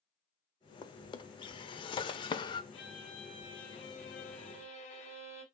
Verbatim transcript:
(no speech)